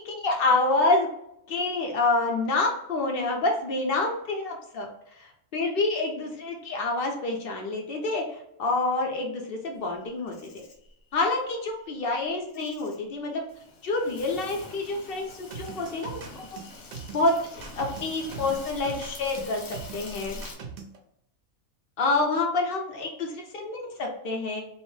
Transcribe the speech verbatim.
की आवाज़ के अ, नाम कौन है? बस बेनाम थे हम सब, फिर भी एक-दूसरे की आवाज़ पहचान लेते थे और एक-दूसरे से बॉन्डिंग होते थे। हालाँकि जो पीआईएस नहीं होती थी, मतलब जो रियल लाइफ़ के जो फ्रेंड्स जो होते हैं ना, उसको हम बहुत अपनी पर्सनल लाइफ़ शेयर कर सकते हैं। अ, वहाँ पर हम एक-दूसरे से मिल सकते हैं।